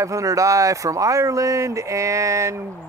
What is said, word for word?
five hundred i from Ireland, and